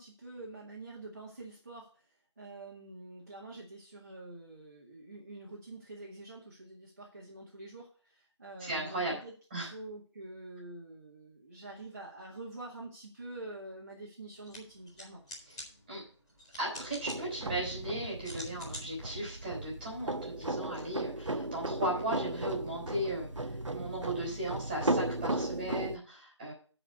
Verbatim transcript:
petit peu ma manière de penser le sport. Euh, clairement, j'étais sur euh, une, une routine très exigeante où je faisais du sport quasiment tous les jours. Euh, C'est incroyable. Peut-être qu'il faut que j'arrive à, à revoir un petit peu euh, ma définition de routine, clairement. Après, tu peux t'imaginer et te donner un objectif de temps en te disant, allez, euh, dans trois mois, j'aimerais augmenter euh, mon nombre de séances à cinq par semaine, euh,